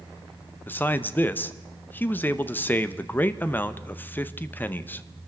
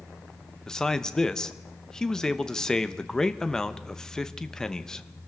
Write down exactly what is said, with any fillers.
Besides this, he was able to save the great amount of fifty pennies.